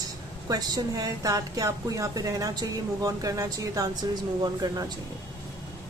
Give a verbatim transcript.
Question है that कि आपको यहाँ पे रहना चाहिए, मूव ऑन करना चाहिए, the answer is move on करना चाहिए।